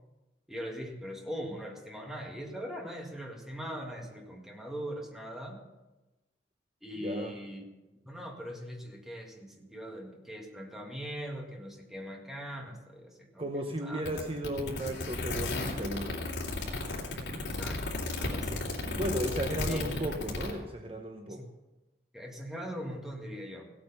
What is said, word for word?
Y yo les dije, pero es humo, no he lastimado a nadie. Y es la verdad, nadie se lo ha lastimado, nadie se lo con quemaduras, nada. Ya. Y no, no, pero es el hecho de que es incentivado, que es plantado miedo, que no se quema acá, no estoy haciendo. Como si hubiera sido un acto terrorista, ¿no? Bueno, exagerando un poco, ¿no? Exagerando un poco. Exagerando un montón, diría yo.